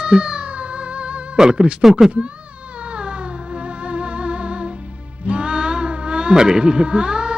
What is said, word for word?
వస్తే పలకరిస్తావు కదా? మరేం లేదు.